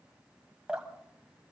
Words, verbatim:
(no speech)